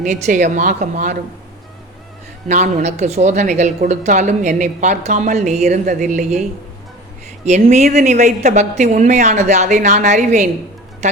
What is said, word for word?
நிச்சயமாக மாறும். நான் உனக்கு சோதனைகள் கொடுத்தாலும் என்னை பார்க்காமல் நீ இருந்ததில்லையே. என் மீது நீ வைத்த பக்தி உண்மையானது, அதை நான் அறிவேன்.